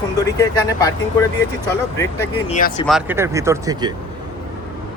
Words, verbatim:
সুন্দরীকে এখানে পার্কিং করে দিয়েছি, চলো ব্রেকটা গিয়ে নিয়ে আসি মার্কেটের ভিতর থেকে।